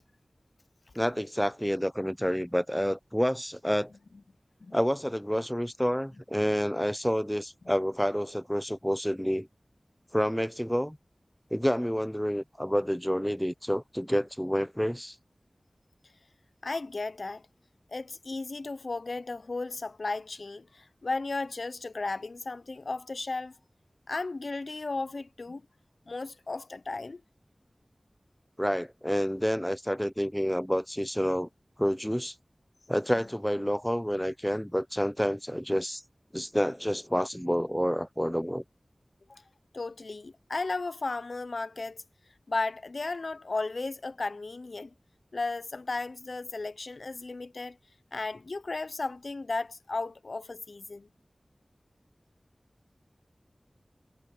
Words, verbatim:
Not exactly a documentary, but I was at I was at a grocery store and I saw these avocados that were supposedly from Mexico. It got me wondering about the journey they took to get to my place. I get that. It's easy to forget the whole supply chain when you're just grabbing something off the shelf. I'm guilty of it too, most of the time. Right. And then I started thinking about seasonal produce. I try to buy local when I can, but sometimes I just it's not just possible or affordable. Totally. I love a farmer markets, but they are not always a convenient. Plus, sometimes the selection is limited and you crave something that's out of a season.